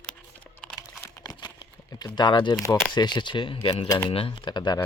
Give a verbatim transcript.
একটা দারাজের বক্সে এসেছে, কেন জানি না, তারা দারাজ